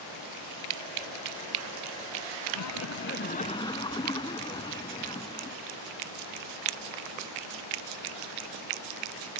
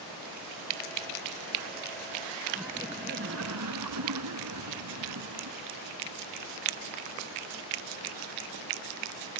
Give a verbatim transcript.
(no speech)